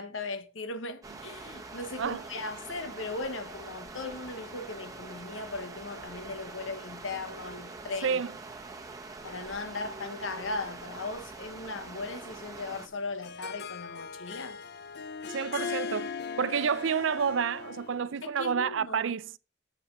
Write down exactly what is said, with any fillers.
encanta vestirme. No sé cómo voy a hacer, pero bueno, como todo el mundo me dijo que me convenía por el tema también de los vuelos internos, los trenes, sí. Para no andar tan cargada. ¿Para vos es una buena decisión llevar solo la carga y con la mochila? cien por ciento. Porque yo fui a una boda, o sea, cuando fui fue una boda a París.